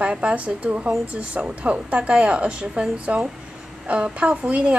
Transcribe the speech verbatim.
一百八十度烘至熟透，大概要二十分钟。呃，泡芙一定要